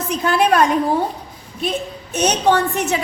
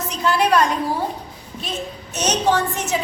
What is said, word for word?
सिखाने वाली हूँ कि एक कौन सी जगह